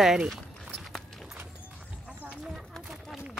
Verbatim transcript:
Dari. Asalnya apa kami?